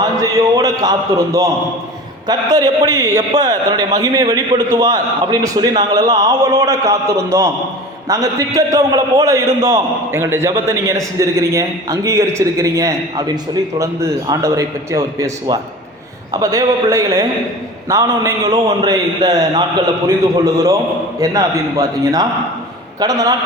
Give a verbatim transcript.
வாஞ்சையோட காத்திருந்தோம். கர்த்தர் எப்படி எப்ப தன்னுடைய மகிமையை வெளிப்படுத்துவார் அப்படின்னு சொல்லி நாங்களெல்லாம் ஆவலோட காத்திருந்தோம். நாங்கள் திக்கற்றவங்களை போல இருந்தோம். எங்களுடைய ஜெபத்தை நீங்கள் என்ன செஞ்சுருக்கிறீங்க, அங்கீகரிச்சிருக்கிறீங்க அப்படின்னு சொல்லி தொடர்ந்து ஆண்டவரை பற்றி அவர் பேசுவார். அப்போ தேவ பிள்ளைகளே, நானும் நீங்களும் ஒன்றை இந்த நாட்களில் புரிந்து கொள்ளுகிறோம். என்ன அப்படின்னு பார்த்தீங்கன்னா, கடந்த நாட்கள்